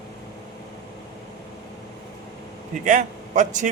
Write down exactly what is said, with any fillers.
ठीक है। पश्चिम